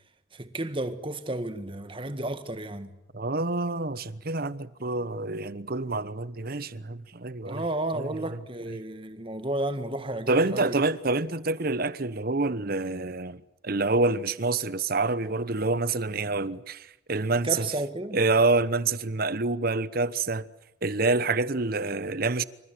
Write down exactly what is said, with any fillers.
في الكبده والكفته وال- والحاجات دي اكتر يعني. اه عشان كده عندك كو- يعني كل المعلومات دي ماشي يا عم. ايوه اه ايوه اه انا بقول ايوه لك، آه، ايوه. الموضوع يعني الموضوع طب هيعجبك انت طب قوي. انت طب انت بتاكل الاكل اللي هو ال- اللي هو اللي مش مصري بس عربي برضو، اللي هو مثلا ايه هقول لك، كبسه المنسف. وكده. اه المنسف، المقلوبه، الكبسه، اللي هي الحاجات اللي اللي هي مش